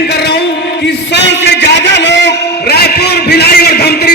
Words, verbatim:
कर रहा हूं कि सौ से ज्यादा लोग रायपुर, भिलाई और धमतरी